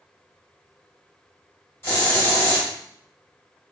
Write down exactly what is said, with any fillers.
(no speech)